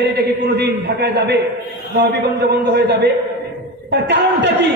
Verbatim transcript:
এটা কি কোনোদিন ঢাকায় যাবে, নবীগঞ্জ বন্ধ হয়ে যাবে? তার কারণটা কি?